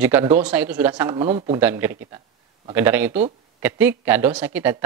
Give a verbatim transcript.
jika dosa itu sudah sangat menumpuk dalam diri kita. Maka dari itu, ketika dosa kita